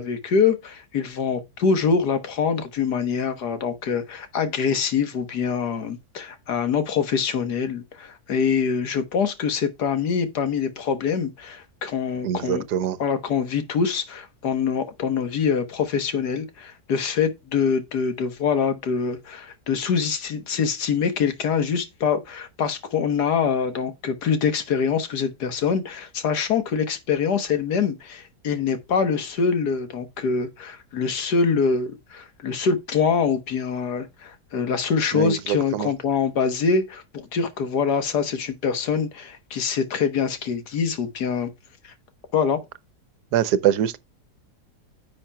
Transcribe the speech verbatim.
avec eux, ils vont toujours l'apprendre d'une manière euh, donc euh, agressive ou bien euh, non professionnelle. Et euh, je pense que c'est parmi, parmi les problèmes qu'on qu'on, Exactement. voilà, qu'on vit tous dans nos, dans nos vies euh, professionnelles. Le fait de, de, de, voilà, de, de sous-estimer quelqu'un juste par, parce qu'on a euh, donc plus d'expérience que cette personne, sachant que l'expérience elle-même il n'est pas le seul, euh, donc, euh, le seul, euh, le seul point ou bien euh, la seule chose qui- qu'on Exactement. doit en baser pour dire que voilà, ça, c'est une personne qui sait très bien ce qu'il dit ou bien voilà. Ben, c'est pas juste